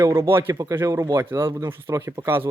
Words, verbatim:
У роботі, покажи у роботі. Зараз будемо щось трохи показувати.